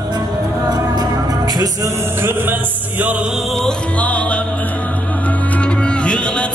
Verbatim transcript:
Ko'zim ko'rmas yorug' olamni